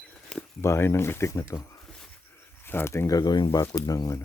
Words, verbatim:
bahay ng itik na to sa ating gagawing bakod ng ano,